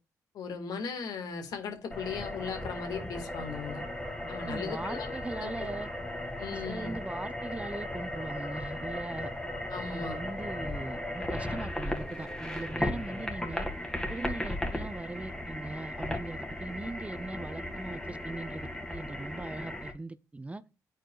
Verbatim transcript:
ஒரு மன சங்கடத்துக்குள்ளேயே உள்ளாக்குற மாரியே பேசுவாங்க அவங்க. நம்ம அ நல்லது பண்ணலான்னு பார்த்தா வார்த்தைகளால கூட சிலர் ம். வந்து வார்த்தைகளாலேயே கொன்றுவாங்கங்க. இல்ல நம்மள ஆமா. வந்து ரொம்ப கஷ்டமாக்கும் அதுக்கு தான். இவ்ளோ நேரம் வந்து நீங்க விருந்தினர்கள எப்படிலாம் வரவேற்பீங்க? அப்படிங்கிறத பத்தி நீங்க என்ன வழக்கமா வச்சிருக்கீங்கன்றத பத்தி என்ட்ட ரொம்ப அழகா பகிர்ந்துக்கிட்டீங்க.